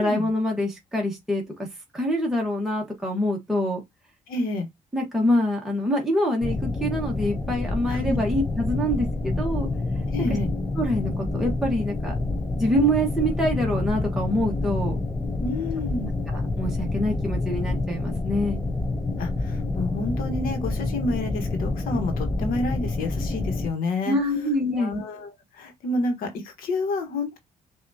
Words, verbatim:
洗いうん。物までしっかりしてとか、疲れるだろうなとか思うと、ええええ。なんか、まあ、あの、ま、今はね、育休なのでいっぱい甘えれはい。ばいいはずなんですけど、なんかええ。将来のこと、やっぱりなんか、自分も休みたいだろうなとか思うと、うちょっとん。なんか申し訳ない気持ちになっちゃいますね。あ、もう本当にね、ご主人も偉いですけど、奥様もとっても偉いです。優しいですよあね。あ、いえいえ。うーん。でもなんか育休はほん